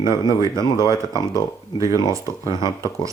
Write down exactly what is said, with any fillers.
не, не вийде. Ну, давайте там до дев'яносто також